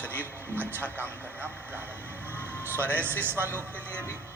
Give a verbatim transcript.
शरीर अच्छा काम करना प्रारंभ। सोरायसिस वालों के लिए भी